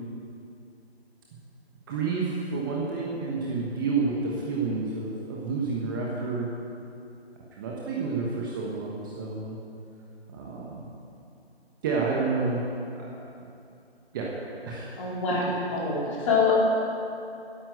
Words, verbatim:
grieve for one thing and to deal with the feelings of, of losing her after after not speaking with her for so long. So, um, yeah, I don't know. Uh, yeah. Oh, wow. So